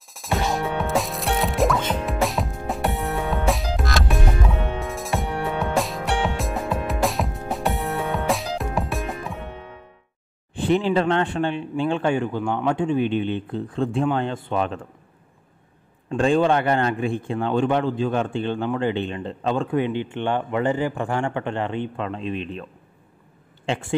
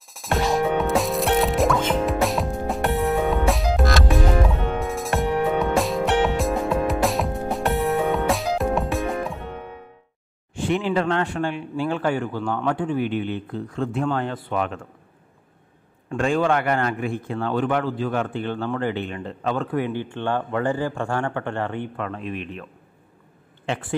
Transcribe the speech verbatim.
Sheen international നിങ്ങൾക്കായി ഒരുക്കുന്ന മറ്റൊരു വീഡിയോയിലേക്ക് ഹൃദ്യമായ സ്വാഗതം. ഡ്രൈവറാകാൻ ആഗ്രഹിക്കുന്ന ഒരുപാട് ഉദ്യോഗാർത്ഥികൾ നമ്മുടെ ഇടയിലുണ്ട്. അവർക്ക് വേണ്ടിയിട്ടുള്ള വളരെ പ്രധാനപ്പെട്ട ഒരു അറിയിപ്പാണ് ഈ വീഡിയോ. എക്സിറ്റ്